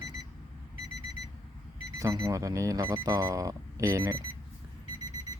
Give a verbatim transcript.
สองหัวตัวนี้เราก็ต่อ A หนึ่ง